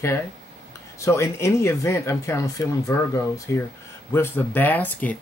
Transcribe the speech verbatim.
Okay? So in any event, I'm kind of feeling Virgos here with the basket